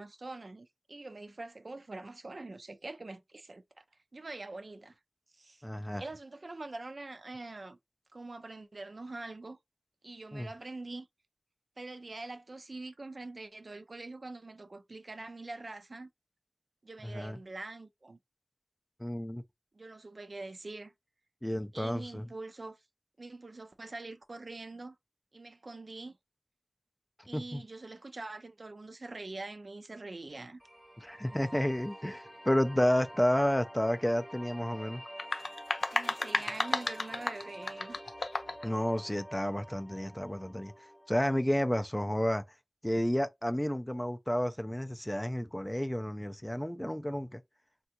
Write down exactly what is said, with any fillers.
Amazonas. Y yo me disfracé como si fuera Amazonas, y no sé qué, que me yo me veía bonita. Ajá. El asunto es que nos mandaron a, a como a aprendernos algo, y yo me mm. lo aprendí, pero el día del acto cívico, enfrente de todo el colegio, cuando me tocó explicar a mí la raza, yo me quedé en blanco. Mm. Yo no supe qué decir. Y entonces. Y mi impulso, mi impulso fue salir corriendo, y me escondí. Y yo solo escuchaba que todo el mundo se reía de mí y se reía. Pero estaba, estaba, estaba, ¿qué edad tenía más o menos? Tenía seis años, yo era una bebé. No, sí, estaba bastante niña, estaba bastante niña. ¿Sabes a mí qué me pasó, joda? Que día, a mí nunca me ha gustado hacer mis necesidades en el colegio, en la universidad, nunca, nunca, nunca.